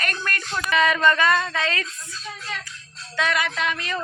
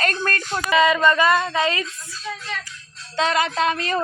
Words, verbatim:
एक minute photo तर बघा गाईज. तर आता आम्ही